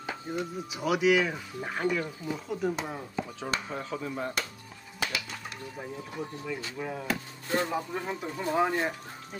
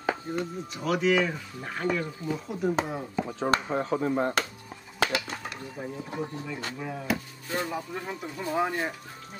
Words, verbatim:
这个是炒的、烂的，我们好炖吧。我今儿还好炖吧。对，我把你好炖吧用不了。这儿拿桌子上炖好嘛呢。